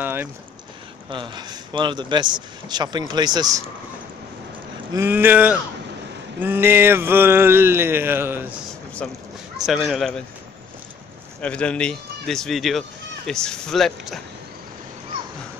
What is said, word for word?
I'm uh, one of the best shopping places. No, never some seven eleven. Evidently, this video is flipped.